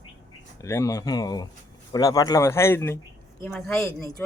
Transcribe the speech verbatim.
એટલે એમાં શું પેલા પાટલામાં થાય જ નહીં, એમાં થાય જ નહીં.